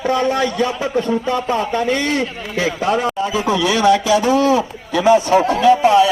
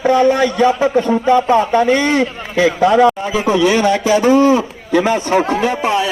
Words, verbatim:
ਜੱਬ ਕਸੂਤਾ ਭਾਤਾ ਨਹੀਂ ਕਿ ਕਾਹਦਾ ਆ ਕੇ ਕੋਈ ਇਹ ਨਾ ਕਹਿ ਦੂ ਕਿ ਮੈਂ ਸੌਖੀਆਂ ਪਾਇਆ